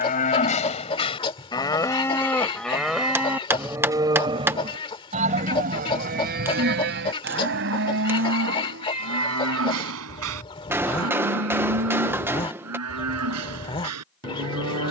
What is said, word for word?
(no speech)